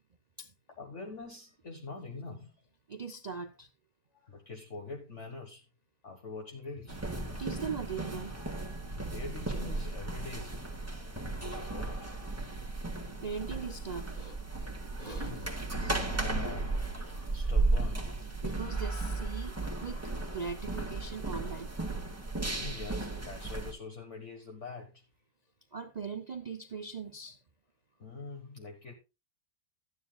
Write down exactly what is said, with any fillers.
Awareness is not enough, It is start. but kids forget manners after watching reels. Teach them again. They are teaching us every day. Parenting is tough Stubborn. because they see quick gratification online. Yes, that's why the social media is the bad. Or parent can teach patience. Hmm, like it